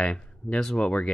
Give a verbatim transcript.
Okay, this is what we're getting.